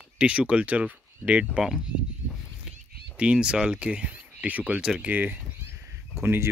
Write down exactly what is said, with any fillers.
tissue culture date palm, तीन साल के टिश्यू कल्चर के खूनी